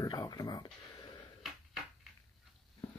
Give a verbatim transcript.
we're talking about.